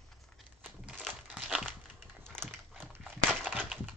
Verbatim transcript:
(no speech)